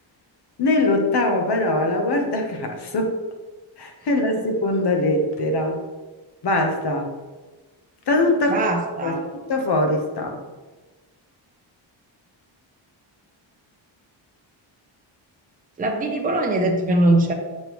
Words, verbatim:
Nell'ottava parola, guarda caso, è la seconda lettera. Basta. Sta tutta Basta. fuori, tutta fuori sta. La B di Bologna hai detto che non c'è.